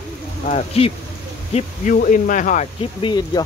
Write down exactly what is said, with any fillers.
uh, keep keep you in my heart, keep me in your